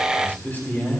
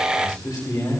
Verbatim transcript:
This is the end.